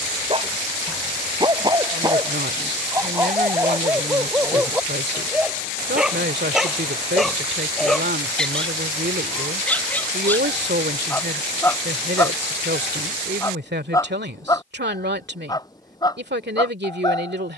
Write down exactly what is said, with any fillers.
I never wanted to go to places. God knows I should be the first to take you around if your mother was really ill. We always saw when she had her headache for Kelston, even without her telling us. Try and write to me. If I can ever give you any little